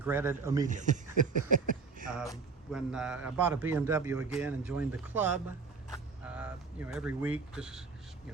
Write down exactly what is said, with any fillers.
regretted immediately. uh, when uh, I bought a B M W again and joined the club, uh, you know, every week just